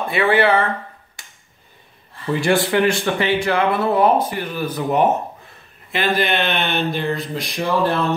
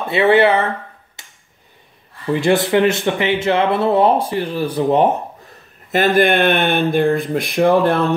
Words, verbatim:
Here we are. We just finished the paint job on the wall. See, there's the wall. And then there's Michelle down